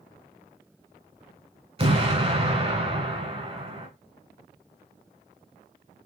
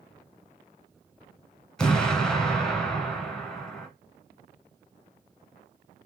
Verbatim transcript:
(no speech)